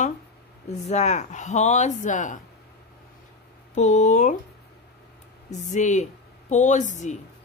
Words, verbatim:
rosa, rosa. Pose, pose.